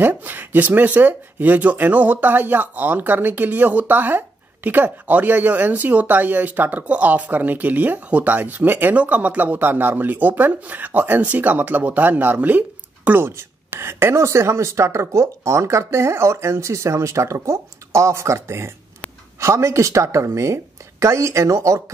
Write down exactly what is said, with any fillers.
है, जिसमें से ये जो एनओ होता है यह ऑन करने के लिए होता है, ठीक है, और यह जो एनसी होता है यह स्टार्टर को ऑफ करने के लिए होता है, जिसमें एनओ का मतलब होता है नॉर्मली ओपन और एनसी का मतलब होता है नॉर्मली क्लोज। एनओ से हम स्टार्टर को ऑन करते हैं और एनसी से हम स्टार्टर को ऑफ करते हैं। हम एक स्टार्टर में कई एनओ और